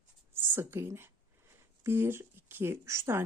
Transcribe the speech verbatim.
sık iğne. bir iki üç tane